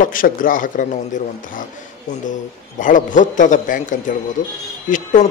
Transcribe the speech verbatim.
ಲಕ್ಷ ಗ್ರಾಹಕರನ್ನು ಹೊಂದಿರುವಂತಹ ಒಂದು ಬಹಳ ಬೃಹತ್ತಾದ ಬ್ಯಾಂಕ್ ಅಂತ ಹೇಳ್ಬೋದು. ಇಷ್ಟೊಂದು